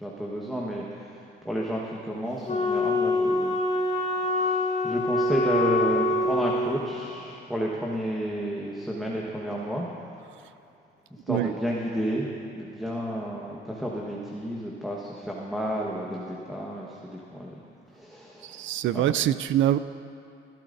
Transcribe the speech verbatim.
j'ai un peu besoin, mais pour les gens qui commencent, en général, moi, je, je conseille de, de prendre un coach pour les premières semaines, les premiers mois, histoire Oui. de bien guider, de bien ne pas faire de bêtises, de ne pas se faire mal dès le départ et se décourager. C'est vrai que Voilà. si tu n'as